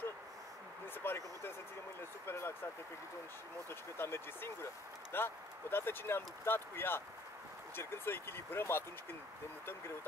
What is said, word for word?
Mi se pare că putem să ținem mâinile super relaxate pe ghidon și motocicleta merge singură, da? Odată ce ne-am luptat cu ea, încercând să o echilibrăm atunci când ne mutăm greutatea